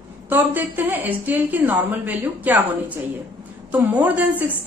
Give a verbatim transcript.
तो अब देखते हैं एच डी एल की नॉर्मल वैल्यू क्या होनी चाहिए। तो मोर देन सिक्स